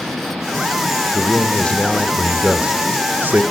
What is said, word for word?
The room is now in the quick